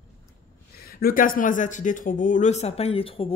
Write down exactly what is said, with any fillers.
Le casse-noisette, il est trop beau. Le sapin, il est trop beau.